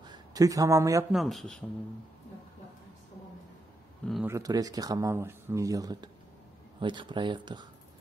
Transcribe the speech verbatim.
Türk hamamı yapmıyor musunuz? Yok, yapmıyoruz. Уже турецкий хамам не делают в этих проектах.